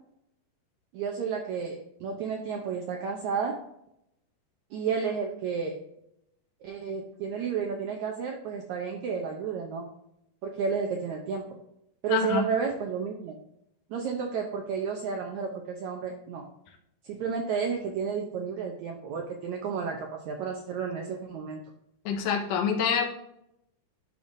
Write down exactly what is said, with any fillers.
y yo soy la que no tiene tiempo y está cansada, y él es el que eh, tiene libre y no tiene que hacer, pues está bien que él ayude, ¿no? Porque él es el que tiene el tiempo. Pero si es al Ajá. revés, pues lo mismo. No siento que porque yo sea la mujer o porque él sea hombre, no. Simplemente es el que tiene disponible el tiempo o el que tiene como la capacidad para hacerlo en ese momento. Exacto. A mí también